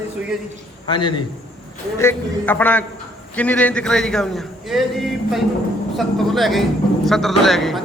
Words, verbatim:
ਸੂਈ ਹੈ ਜੀ। ਹਾਂਜੀ ਹਾਂਜੀ। ਇਹ ਆਪਣਾ ਕਿੰਨੀ ਰੇਂਜ ਤੱਕ ਜੀ ਗਾਵੀਆਂ? ਇਹ ਜੀ ਸੱਤਰ ਤੋਂ ਲੈ ਕੇ ਸੱਤਰ ਤੋਂ ਲੈ ਕੇ